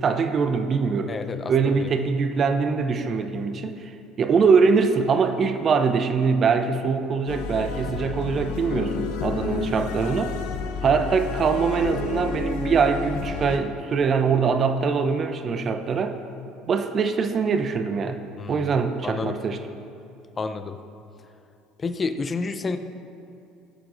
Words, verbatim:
Sadece gördüm, bilmiyorum. Evet, evet, Öyle bir teknik yüklendiğini de düşünmediğim için. Ya onu öğrenirsin ama ilk vadede şimdi belki soğuk olacak, belki sıcak olacak bilmiyorsun adanın şartlarını. Hayatta kalmam en azından benim bir ay, bir buçuk ay süre yani orada adapte olabilmem için o şartlara basitleştirsin diye düşündüm yani. O yüzden çakmak Anladım. seçtim. Anladım. Peki üçüncü sen